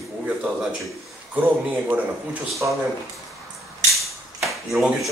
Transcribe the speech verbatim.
uvjeta, znači krov nije gore na kuću stavljen i logično